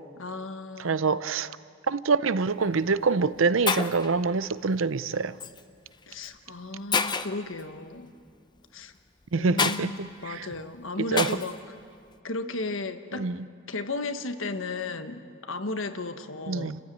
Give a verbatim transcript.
아. 그래서 삼 점이 무조건 믿을 건 못 되네 이 생각을 한번 했었던 적이 있어요. 아, 그러게요. 맞아요. 아무래도 막 그렇게 딱 음. 개봉했을 때는 아무래도 더 네.